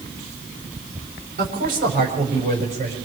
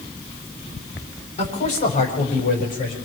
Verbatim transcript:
Of course the heart will be where the treasure